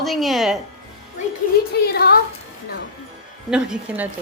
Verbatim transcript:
Holding it. Wait, can you take it off? No. No, you cannot take it.